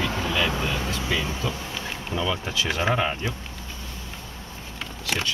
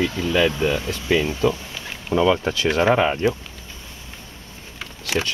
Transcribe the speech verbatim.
Il led è spento. Una volta accesa la radio, si accende